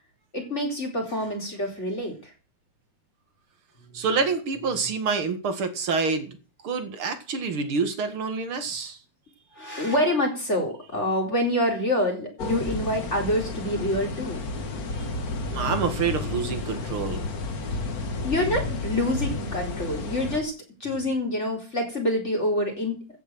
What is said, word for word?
It makes you perform instead of relate. So letting people see my imperfect side could actually reduce that loneliness. Very much so. Uh, when you're real, you invite others to be real too. I'm afraid of losing control. You're not losing control. You're just choosing, you know, flexibility over in